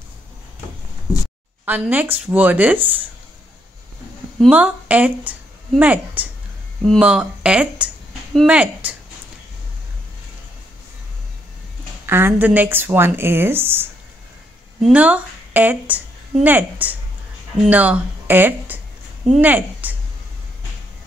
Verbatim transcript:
Our next word is met, met, met, met. And the next one is net, net, net, net.